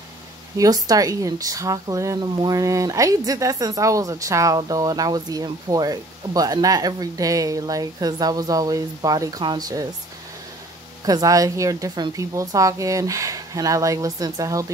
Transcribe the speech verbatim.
You'll start eating chocolate in the morning. I did that since I was a child, though, and I was eating pork. But not every day, like, because I was always body conscious. Because I hear different people talking, and I, like, listen to healthy